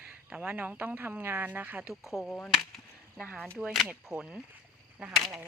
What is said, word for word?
แต่ว่าน้องต้องทำงานนะคะทุกคนนะคะด้วยเหตุผลนะคะห